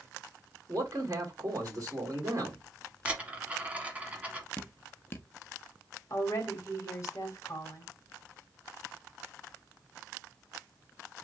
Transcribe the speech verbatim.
What can have caused the slowing down? Already he hears death calling.